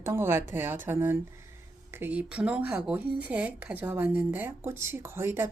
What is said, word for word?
했던 것 같아요. 저는 그 이 분홍하고 흰색 가져와 봤는데 꽃이 거의 다